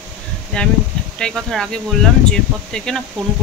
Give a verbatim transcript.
আমি একটাই কথা আগে বললাম যে এরপর থেকে না ফোন